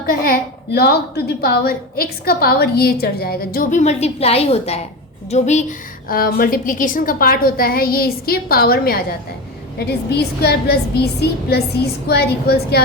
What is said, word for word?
का है log to the power x का पावर ये चढ़ जाएगा। जो भी मल्टीप्लाई होता है, जो भी मल्टीप्लिकेशन का पार्ट होता है, ये इसके पावर में आ जाता है। That is B square plus B C plus C square equals क्या